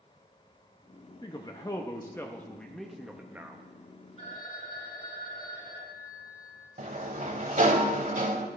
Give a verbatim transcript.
Think of the hell those devils will be making of it now.